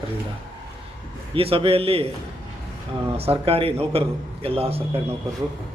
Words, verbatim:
ಈ ಸಭೆಯಲ್ಲಿ ಸರ್ಕಾರಿ ನೌಕರರು ಎಲ್ಲ ಸರ್ಕಾರಿ ನೌಕರರು